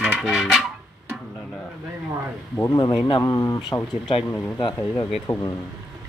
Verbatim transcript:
mà từ là, là bốn mươi mấy năm sau chiến tranh mà chúng ta thấy là cái thùng